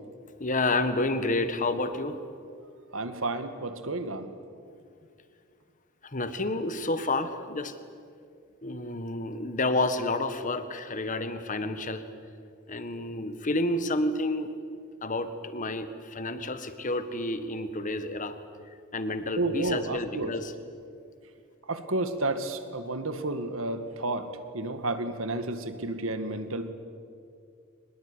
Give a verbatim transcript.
Yeah, I'm doing great. How about you? I'm fine. What's going on? Nothing so far. Just mm, there was a lot of work regarding financial and feeling something about my financial security in today's era and mental Oh, peace as oh, well of course. because Of course, that's a wonderful uh, thought, you know, having financial security and mental